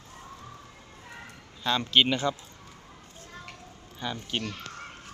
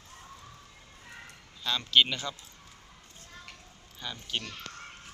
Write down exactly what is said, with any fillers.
ห้ามกินนะครับห้ามกิน